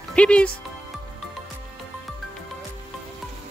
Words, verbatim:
Peepees!